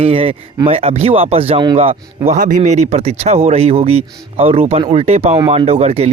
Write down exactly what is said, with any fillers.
है, मैं अभी वापस जाऊंगा, वहाँ भी मेरी प्रतीक्षा हो रही होगी। और रूपन उल्टे पांव मांडवगढ़ के लिए